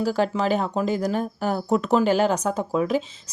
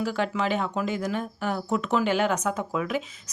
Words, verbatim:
ಹಿಂಗೆ ಕಟ್ ಮಾಡಿ ಹಾಕ್ಕೊಂಡು ಇದನ್ನು ಕುಟ್ಕೊಂಡೆಲ್ಲ ರಸ ತಗೊಳ್ರಿ.